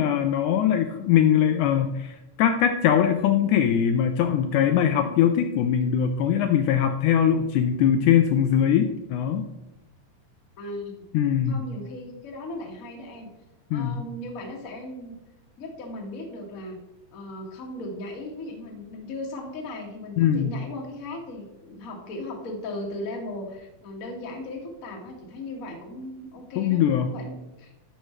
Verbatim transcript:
Ờ, nó lại mình lại ờ, các các cháu lại không thể mà chọn cái bài học yêu thích của mình được, có nghĩa là mình phải học theo lộ trình từ trên xuống dưới. Đó. À, Ừm, không, nhiều khi cái đó nó lại hay đó em. Ờ, ừm, như vậy nó sẽ giúp cho mình biết được là ờ, không được nhảy, ví dụ như mình mình chưa xong cái này thì mình không thể ừm, nhảy qua cái khác, thì học kiểu học từ từ từ level ờ, đơn giản cho đến phức tạp á, chị thấy như vậy cũng ok đó. cũng được. Vậy